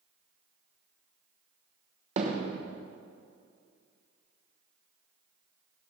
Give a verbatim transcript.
(no speech)